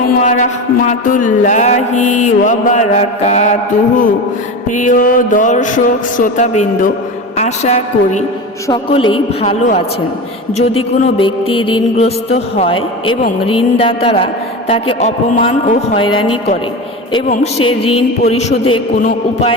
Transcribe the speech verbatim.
ওয়া রাহমাতুল্লাহি ওয়া বারাকাতুহু। প্রিয় দর্শক শ্রোতাবৃন্দ, আশা করি সকলেই ভালো আছেন। যদি কোনো ব্যক্তি ঋণগ্রস্ত হয় এবং ঋণদাতারা তাকে অপমান ও হয়রানি করে এবং সে ঋণ পরিশোধে কোনো উপায়